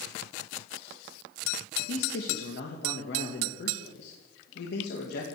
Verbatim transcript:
These fishes were not upon the ground in the first place. We base our objective